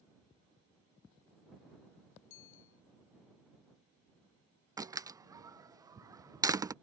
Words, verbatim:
(no speech)